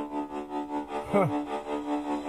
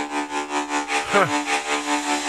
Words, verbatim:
Huh.